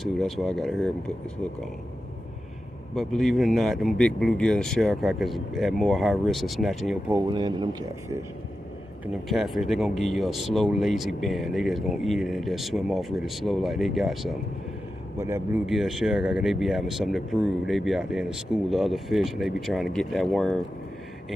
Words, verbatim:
too. That's why I gotta hurry up and put this hook on. But believe it or not, them big bluegill and shell crackers at more high risk of snatching your pole in than them catfish. Cause them catfish, they gonna give you a slow, lazy bend. They just gonna eat it and just swim off really slow like they got something. But that bluegill shell cracker, they be having something to prove. They be out there in the school of other fish and they be trying to get that worm